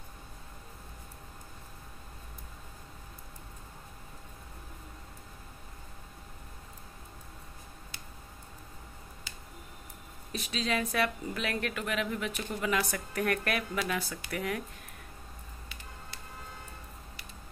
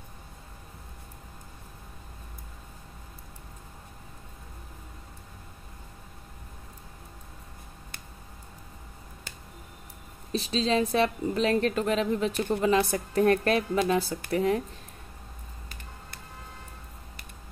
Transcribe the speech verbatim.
इस डिजाइन से आप ब्लैंकेट वगैरह भी बच्चों को बना सकते हैं, कैप बना सकते हैं।